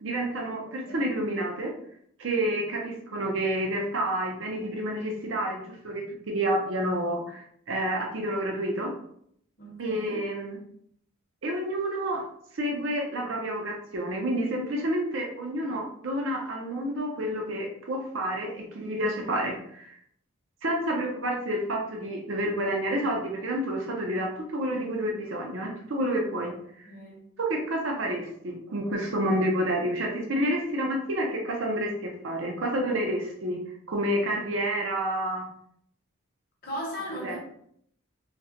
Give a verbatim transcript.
diventano persone illuminate che capiscono che in realtà i beni di prima necessità è giusto che tutti li abbiano eh, a titolo gratuito e, e ognuno segue la propria vocazione, quindi semplicemente ognuno dona al mondo quello che può fare e che gli piace fare, senza preoccuparsi del fatto di dover guadagnare soldi, perché tanto lo Stato ti dà tutto quello di cui tu hai bisogno, eh, tutto quello che puoi. Tu che cosa faresti in questo mondo ipotetico? Cioè ti sveglieresti la mattina e che cosa andresti a fare? Cosa doneresti come carriera? Cosa? Non... Eh.